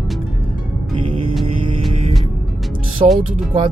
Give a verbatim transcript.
E solto do quadro